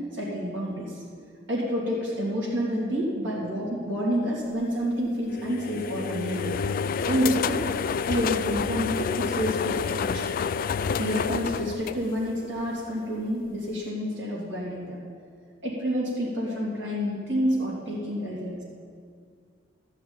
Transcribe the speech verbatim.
setting boundaries. It protects emotional well-being by wa- warning us when something feels unsafe or unhealthy. And also, becomes restrictive when it starts controlling decision instead of guiding them. It prevents people from trying new things or taking a risk.